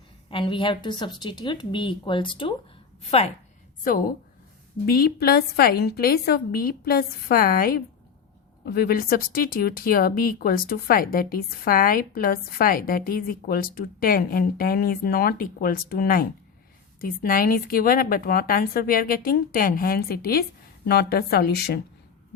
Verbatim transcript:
and we have to substitute b equals to five. So b plus five, in place of b plus five, we will substitute here b equals to five, that is five plus five, that is equals to ten, and ten is not equals to nine. This nine is given, but what answer we are getting? ten, hence it is not a solution.